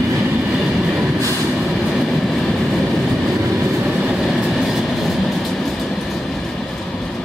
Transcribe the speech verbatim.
(no speech)